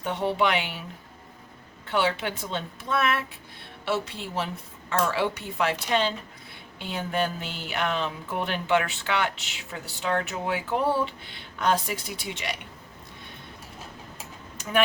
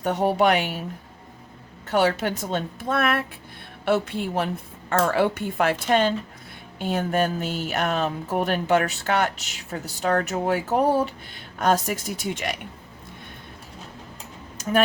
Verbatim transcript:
the Holbein colored pencil in black, O P one or O P five ten, and then the um, golden butterscotch for the Starjoy Gold uh, sixty-two J.